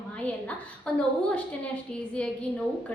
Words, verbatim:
ಮಾಯೆ ಅಲ್ಲ. ಒಂದು ನೋವು ಅಷ್ಟೇ ಅಷ್ಟು ಈಸಿಯಾಗಿ ನೋವು